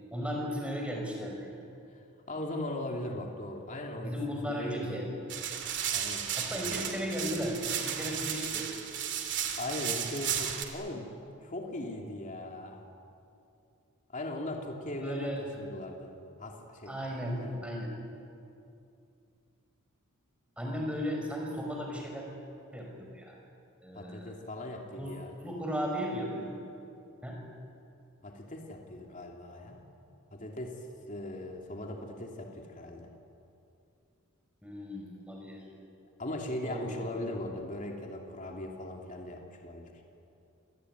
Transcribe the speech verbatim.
Onlar da bizim eve gelmişlerdi. Aa, o zaman olabilir bak, doğru. Aynen. Bizim bunlar önceki. Yani. Hatta iki kere geldiler. İki kere geldiler. Aynen. Oğlum çok iyiydi ya. Aynen, onlar Tokyo evlerine taşındılardı. Şey. Aynen, aynen. Annem böyle sanki sofada bir şeyler yapıyor ya. Ee, Patates falan yaptıydı bu, ya. Bu kurabiye diyor. He? Patates yaptıydık galiba ya. Patates, e, sobada patates yaptıydık herhalde. Hmm, olabilir. Ama şey de yapmış olabilir orada, börek ya da kurabiye falan filan da yapmış olabilir.